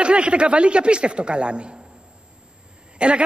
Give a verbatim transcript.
Πρέπει να έχετε καβαλή και απίστευτο καλάμι. Ένα